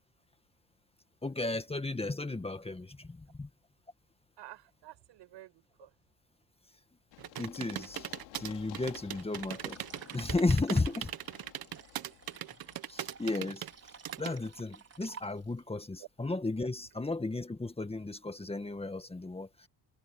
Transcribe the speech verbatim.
Okay, I studied I studied biochemistry. Ah, that's still a very good course. It is till you get to the job market. Yes, that's the thing. These are good courses. I'm not against. I'm not against people studying these courses anywhere else in the world.